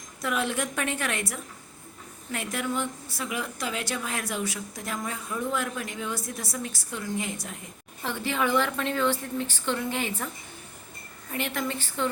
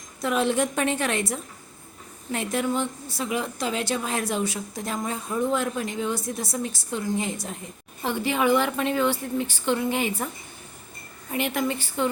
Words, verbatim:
तर अलगदपणे करायचं, नाहीतर मग सगळं तव्याच्या बाहेर जाऊ शकतं. त्यामुळे हळूवारपणे व्यवस्थित असं मिक्स करून घ्यायचं आहे. अगदी हळूवारपणे व्यवस्थित मिक्स करून घ्यायचं. आणि आता मिक्स करून